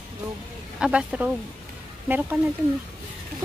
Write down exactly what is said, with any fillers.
Robe. Ah, bathrobe. Meron ka na dun eh.